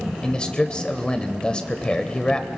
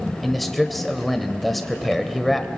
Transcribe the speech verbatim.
In the strips of linen thus prepared he wrapped